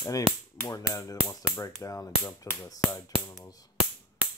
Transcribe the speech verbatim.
Any more than that, it wants to break down and jump to the side terminals.